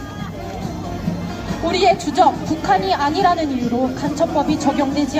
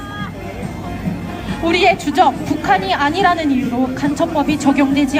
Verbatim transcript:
우리의 주적 북한이 아니라는 이유로 간첩법이 적용되지